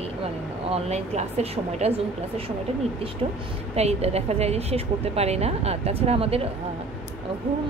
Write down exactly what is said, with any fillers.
মানে অনলাইন ক্লাসের সময়টা, জুম ক্লাসের সময়টা নির্দিষ্ট, তাই দেখা যায় যে শেষ করতে পারি না। তাছাড়া আমাদের হোম